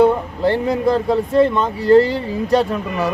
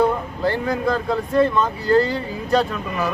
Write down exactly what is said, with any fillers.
Linemen గారు కలిసి మాకు ఏ ఇన్ఛార్జ్ అంటున్నారు.